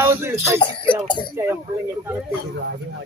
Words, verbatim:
பிள்ளைங்க